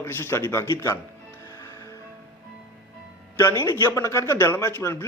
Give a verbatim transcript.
Kristus sudah dibangkitkan. Dan ini dia menekankan dalam ayat sembilan belas.